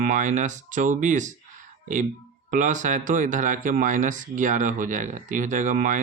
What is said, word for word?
minus चौबीस, ये plus है तो इधर आके माइनस ग्यारह हो जाएगा, तो ये हो जाएगा माइनस